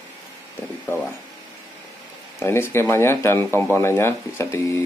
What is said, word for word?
dari bawah. Nah, ini skemanya dan komponennya bisa di